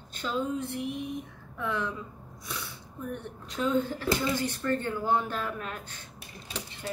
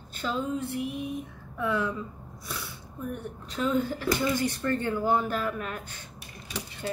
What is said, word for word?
Josie, um, what is it? Cho Josie Spriggan won that match. Okay.